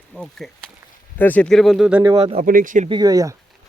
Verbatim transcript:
Okay. तर शेतकरी बंधू धन्यवाद. आपण एक सेल्फी घेऊया.